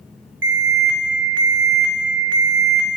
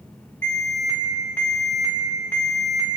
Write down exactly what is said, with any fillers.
(no speech)